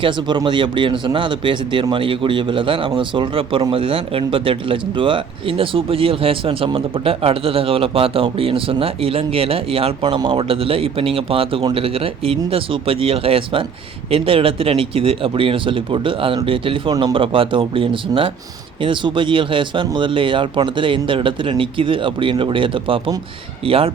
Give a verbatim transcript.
Case பெறுமதி அப்படின்னு சொன்னால் அதை பேசி தீர்மானிக்கக்கூடிய விலை தான். அவங்க சொல்கிற பெறுமதி தான் எண்பத்தெட்டு லட்சம் ரூபா. இந்த சூப்பர் ஜிஎல் ஹேஷ்வேன் சம்மந்தப்பட்ட அடுத்த தகவலை பார்த்தோம் அப்படின்னு சொன்னால், இலங்கையில் யாழ்ப்பாணம் மாவட்டத்தில் இப்போ நீங்கள் பார்த்து கொண்டிருக்கிற இந்த சூப்பர் ஜிஎல் ஹேஷ்வேன் எந்த இடத்துல நிற்கிது அப்படின்னு சொல்லி போட்டு அதனுடைய டெலிஃபோன் நம்பரை பார்த்தோம் அப்படின்னு சொன்னால், இந்த சூப்பர் ஜிஎல் ஹேஷ்வேன் முதல்ல யாழ்ப்பாணத்தில் எந்த இடத்துல நிற்கிது அப்படின்ற விடயத்தை பார்ப்போம். யாழ்